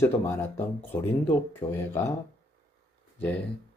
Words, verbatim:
문제도 많았던 고린도 교회가 이제